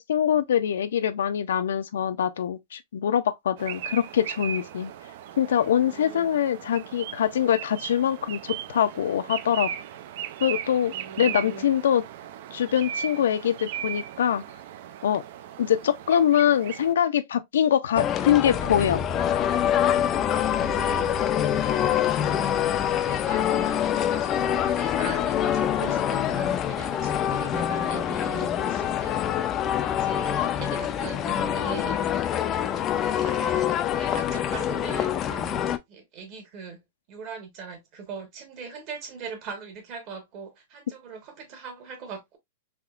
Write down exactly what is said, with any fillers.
친구들이 아기를 많이 낳으면서 나도 주 물어봤거든, 그렇게 좋은지. 진짜 온 세상을 자기 가진 걸 다 줄 만큼 좋다고 하더라고. 그리고 또 내 남친도 주변 친구 애기들 보니까 어 이제 쪼끔은 생각이 바뀐 것 같은 게 보여. 예 애기 그 요람 있잖아. 그거 침대 흔들 침대를 발로 이렇게 할 것 같고 한쪽으로 컴퓨터 하고 할 것 같고.